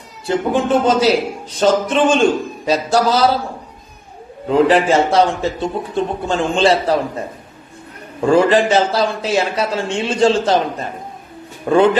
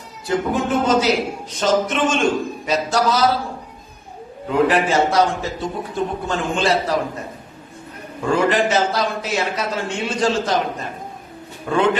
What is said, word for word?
చెప్పుకుంటూ పోతే శత్రువులు పెద్ద భారము. రోడ్డు అంటే వెళ్తా ఉంటే తుపుక్కు తుపుక్కు మన ఉమ్ములేస్తా ఉంటారు. రోడ్డు అంటే వెళ్తా ఉంటే వెనకాతల నీళ్లు జల్లుతా ఉంటారు. రోడ్డు